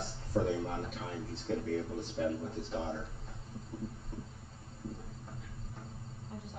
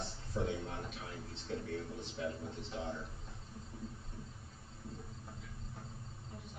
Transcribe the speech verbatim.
for the amount of time he's going to be able to spend with his daughter.